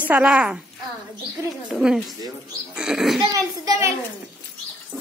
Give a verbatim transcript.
Salah. Ah, two minutes.